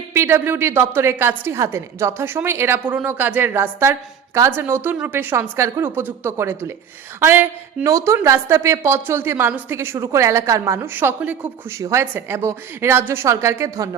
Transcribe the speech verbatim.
PWD দপ্তরের কাজটি হাতে নেয়। যথাসময়ে এরা পুরনো কাজের রাস্তার কাজ নতুন রূপে সংস্কার করে উপযুক্ত করে তোলে। আর নতুন রাস্তা পেয়ে পথ চলতি মানুষ থেকে শুরু করে এলাকার মানুষ সকলে খুব খুশি হয়েছেন এবং রাজ্য সরকারকে ধন্যবাদ।